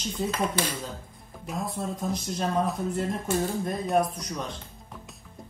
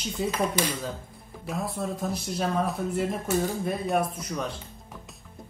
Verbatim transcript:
Şifreyi kopyaladı. Daha sonra tanıştıracağım anahtar üzerine koyuyorum ve yaz tuşu var.